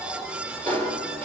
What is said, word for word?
(no speech)